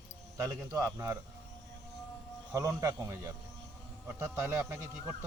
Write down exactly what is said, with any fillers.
তাহলে কিন্তু আপনার ফলনটা কমে যাবে। অর্থাৎ তাহলে আপনাকে কি করতে